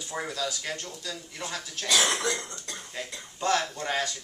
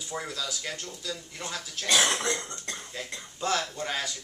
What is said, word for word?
for you without a schedule, then you don't have to change. Okay? But what I ask you